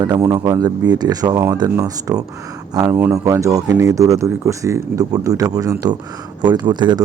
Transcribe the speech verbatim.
এটা মনে করেন যে বিয়েতে সব আমাদের নষ্ট। আর মনে করেন যে ওকে নিয়ে দৌড়াদৌড়ি করছি দুপুর দুইটা পর্যন্ত ফরিদপুর থেকে।